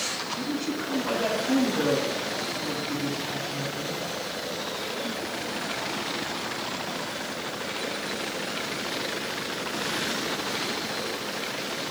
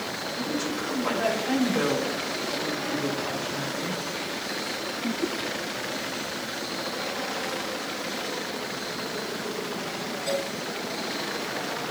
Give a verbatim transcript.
Did you come to that window?